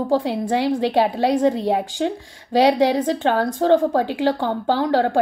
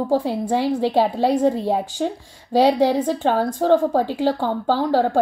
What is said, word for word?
group of enzymes, they catalyze a reaction where there is a transfer of a particular compound or a